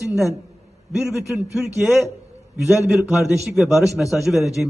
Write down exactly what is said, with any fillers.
bir bütün Türkiye'ye güzel bir kardeşlik ve barış mesajı vereceğim.